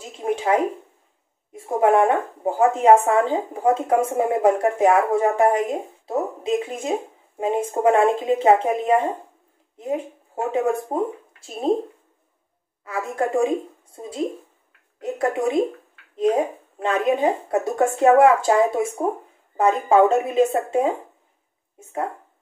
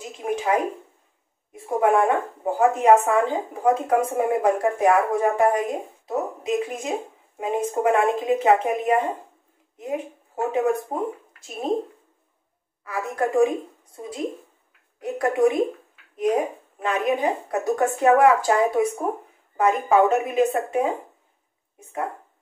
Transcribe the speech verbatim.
सूजी की मिठाई, इसको बनाना बहुत ही आसान है, बहुत ही कम समय में बनकर तैयार हो जाता है ये। तो देख लीजिए मैंने इसको बनाने के लिए क्या क्या लिया है। ये फोर टेबल स्पून चीनी, आधी कटोरी सूजी, एक कटोरी ये है नारियल है कद्दूकस किया हुआ है, आप चाहें तो इसको बारीक पाउडर भी ले सकते हैं इसका।